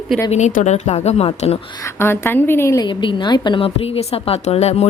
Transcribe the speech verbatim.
பிற வினை தொடர்களாக மாற்றணும். தன்வினையில் எப்படின்னா, இப்போ நம்ம ப்ரீவியஸாக பார்த்தோம்ல,